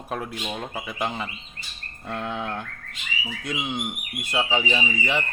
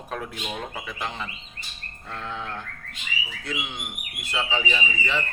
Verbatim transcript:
kalau diloloh pakai tangan. Nah, mungkin bisa kalian lihat